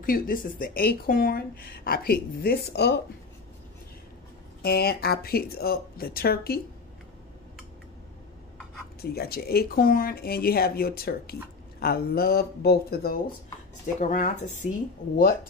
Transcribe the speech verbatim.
cute. This is the acorn. I picked this up. And I picked up the turkey. So you got your acorn and you have your turkey. I love both of those. Stick around to see what